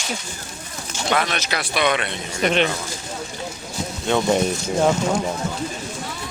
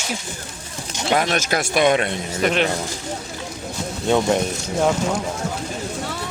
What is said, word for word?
Паночка сто гривень. сто гривень. Любе, якщо. Дякую.